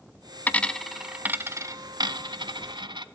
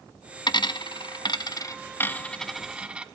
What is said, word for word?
(no speech)